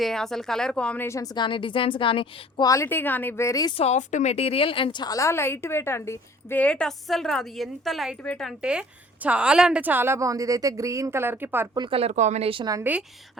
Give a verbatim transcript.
అసలు colour combinations కానీ designs కానీ క్వాలిటీ కానీ వెరీ సాఫ్ట్ మెటీరియల్ అండ్ చాలా లైట్ వెయిట్ అండి. వెయిట్ అస్సలు రాదు. ఎంత లైట్ వెయిట్ అంటే చాలా అంటే చాలా బాగుంది. ఇదైతే గ్రీన్ కలర్కి పర్పుల్ కలర్ కాంబినేషన్ అండి.